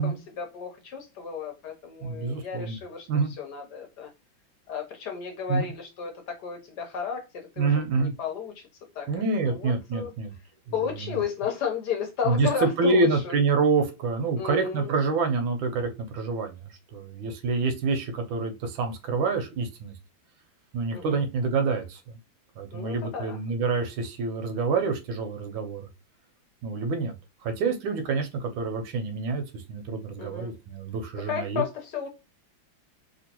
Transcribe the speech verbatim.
потом Мгм. себя плохо чувствовала, поэтому и я Безусловно. решила, что Мгм. всё, надо это а, причем мне Мгм. говорили, что это такой у тебя характер, ты уже Мгм, не мгм. получится так. Ну Нет вот, нет нет э, нет. М. получилось на самом деле, стало гораздо Дисциплина, лучше. тренировка, ну, корректное М. проживание, оно на то и корректное проживание, что если есть вещи, которые ты сам скрываешь, истинность, ну, никто до Мгм. них не догадается. Поэтому Ну, это либо ты да. набираешься сил и разговариваешь тяжелые разговоры, ну, либо нет. Хотя есть люди, конечно, которые вообще не меняются, с ними трудно Мгм. разговаривать. У меня бывшая Так, а жена их есть. просто всё